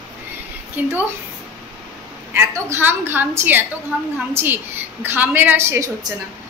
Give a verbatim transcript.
কিন্তু এত ঘাম ঘামছি এত ঘাম ঘামছি ঘামের আর শেষ হচ্ছে না।